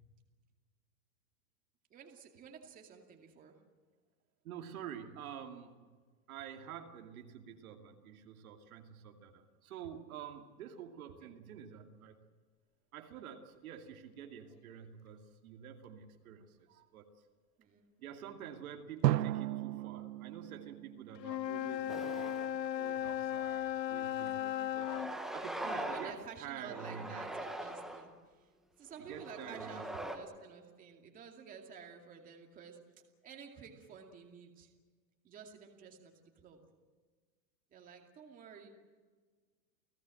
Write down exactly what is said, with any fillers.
You wanted to say, you wanted to say something before. No, sorry. Um, I had a little bit of an issue, so I was trying to solve that out. So, um, this whole club thing, the thing is that, like, I feel that yes, you should get the experience because you learn from your experiences. But there are sometimes where people take it too far. I know certain people that are always in the club, always outside, always doing everything. But at a point, it People that gets cashing out like tiring. that, honestly. So some It people gets that cash out for tiring. those kind of things, it doesn't get tiring for them because any quick fun they need, you just see them dressing up to the club. They're like, don't worry,